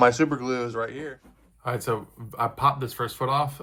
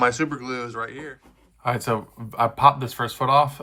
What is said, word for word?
My super glue is right here. All right, so I popped this first foot off.